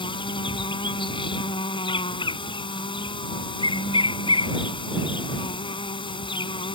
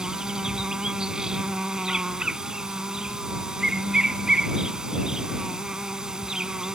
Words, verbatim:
(no speech)